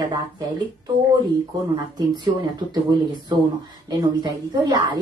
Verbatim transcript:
adatte ai lettori, con un'attenzione a tutte quelle che sono le novità editoriali.